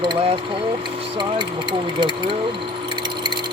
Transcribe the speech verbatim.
The last hole size before we go through.